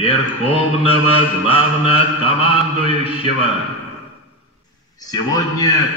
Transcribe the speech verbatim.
Верховного Главнокомандующего. Сегодня